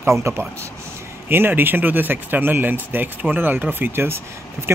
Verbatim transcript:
counterparts. In addition to this external lens, the X two hundred Ultra features fifty